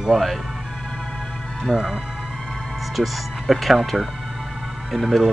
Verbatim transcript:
Why? No. It's just a counter in the middle of